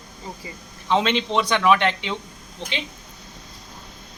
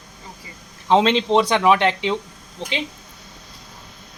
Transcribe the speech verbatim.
Okay. How many pores are not active? Okay.